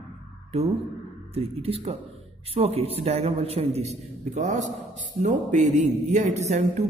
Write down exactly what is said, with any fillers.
two, three. It is so okay. It's diagonal showing this because no pairing. Here it is having two